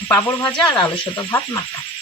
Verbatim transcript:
পাঁপড় ভাজা আর আলু সেদ্ধ ভাত মাখা।